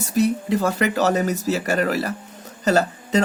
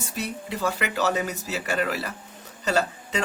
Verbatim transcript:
P, the perfect all M is P a carrier oila. Hela. Then